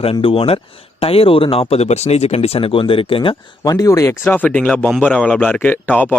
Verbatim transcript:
ரெண்டு owner. Tyre ஒரு நாற்பது பர்சன்டேஜ் கண்டிஷனுக்கு வந்து இருக்குங்க. வண்டியோட எக்ஸ்ட்ரா ஃபிட்டிங்ல பம்பர் அவைலபிளா இருக்கு. டாப்